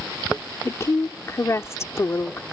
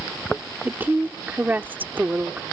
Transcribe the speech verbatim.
The king caressed the little girl.